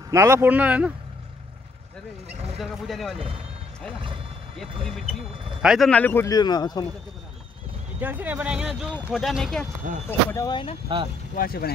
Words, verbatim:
नाला फोड़ना है ना, उधर का बुझाने वाले है ना, ये पूरी मिट्टी है इधर नाली खोद लिए ना, इधर से नहीं बनाएंगे ना, जो खोदा नहीं क्या, तो खोदा हुआ है ना, हाँ वहाँ से बनाएंगे।